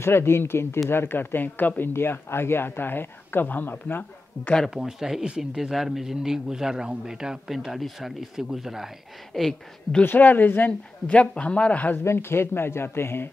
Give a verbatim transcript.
दूसरा दिन के इंतज़ार करते हैं कब इंडिया आगे आता है, कब हम अपना घर पहुंचता है। इस इंतज़ार में ज़िंदगी गुजार रहा हूँ बेटा, पैंतालीस साल इससे गुजरा है। एक दूसरा रीज़न, जब हमारा हस्बैंड खेत में आ जाते हैं